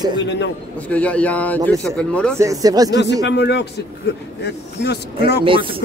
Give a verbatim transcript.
trouver le nom. Parce qu'il y, y a un non, dieu qui s'appelle Moloch. C'est vrai ce qu'il dit. Non, c'est pas Moloch, c'est Knos, Knok.